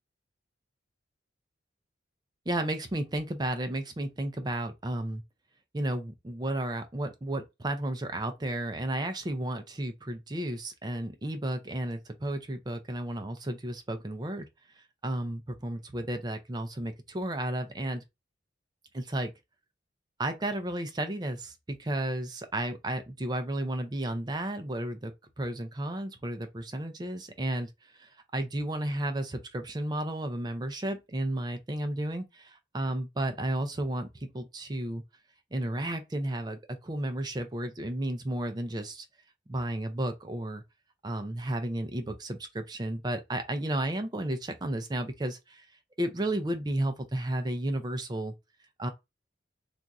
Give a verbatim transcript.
Yeah, it makes me think about it. It makes me think about, um, you know, what are what what platforms are out there, and I actually want to produce an ebook, and it's a poetry book, and I wanna also do a spoken word, um, performance with it that I can also make a tour out of, and it's like, I've gotta really study this because I I do I really wanna be on that? What are the c pros and cons? What are the percentages? And I do wanna have a subscription model of a membership in my thing I'm doing, um, but I also want people to interact and have a a cool membership where it it means more than just buying a book or, um, having an ebook subscription, but I I you know, I am going to check on this now because it really would be helpful to have a universal, uh